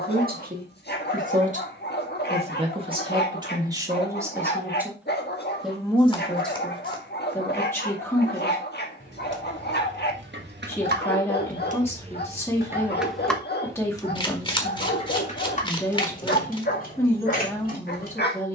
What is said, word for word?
Pointedly, he thought, with the back of his head between his shoulders as he looked up. They were more than beautiful. They were actually concave. She had cried out impulsively to save Eric, but Dave would not understand. And Dave was walking when he looked down on the little valley